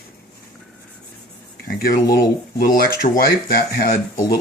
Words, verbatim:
I give it a little little extra wipe. That had a little